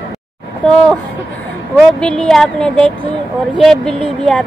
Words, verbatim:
तो वो बिल्ली आपने देखी और ये बिल्ली भी आप